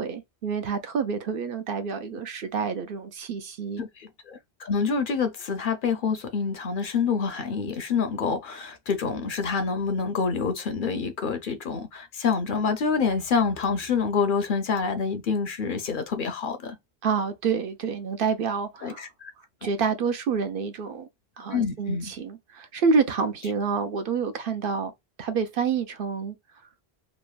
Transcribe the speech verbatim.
对，因为它特别特别能代表一个时代的这种气对息。对，可能就是这个词，它背后所隐藏的深度和含义，也是能够这种是它能不能够留存的一个这种象征吧。就有点像唐诗能够留存下来的，一定是写得特别好的。啊，对对，能代表对，是的是的。绝大多数人的一种，啊，嗯嗯。心情。甚至躺是。平啊，我都有看到它被翻译成